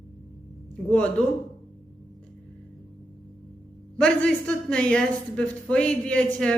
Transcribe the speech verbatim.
głodu. Bardzo istotne jest, by w Twojej diecie